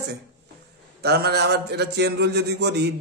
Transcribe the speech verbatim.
আছে। তার মানে আবার এটা চেন রুল যদি করি